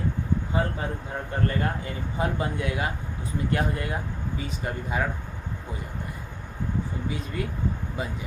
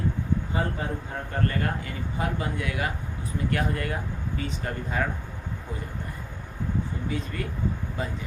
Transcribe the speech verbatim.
फल का रूप धारण कर लेगा, यानी फल बन जाएगा, उसमें क्या हो जाएगा, बीज का भी धारण हो जाता है, तो बीज भी बन जाएगा।